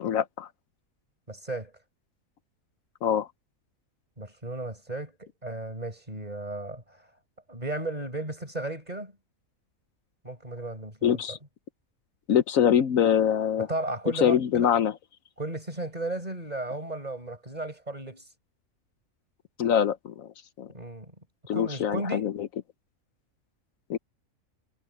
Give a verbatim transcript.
لا. مساك. اه. برشلونة مساك، آه ماشي. آه بيعمل بيلبس لبس غريب كده. ممكن ما تبقى مش لا مش لبس لبس غريب آه، مطرقع لبس كل مرة غريب كده. بمعنى. كل سيشن كده نازل، آه، هم اللي مركزين عليه في حوار اللبس. لا لا، مش مم. كو- تلوش مش يعني حاجة كوندي. زي كده.